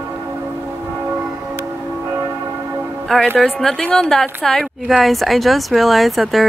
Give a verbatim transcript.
Alright, there's nothing on that side. You guys, I just realized that there